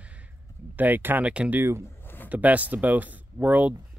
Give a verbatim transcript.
they kind of can do the best of both worlds.